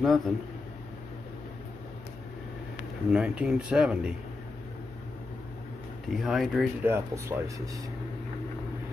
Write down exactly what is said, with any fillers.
Nothing. From nineteen seventy. Dehydrated apple slices.